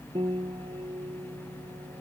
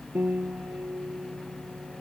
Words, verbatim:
(no speech)